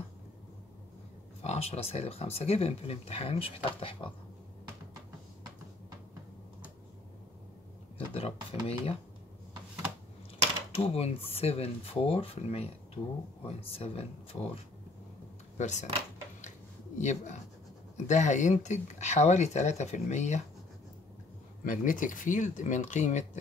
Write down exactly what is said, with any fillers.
فعشرة سالب خمسة جيفن في الامتحان، مش محتاج تحفظها. نضرب في مية، اتنين فاصلة سبعة أربعة في المية، اتنين فاصلة سبعة أربعة بالمية. يبقى ده هينتج حوالي تلاتة في المية ماجنتيك فيلد من قيمة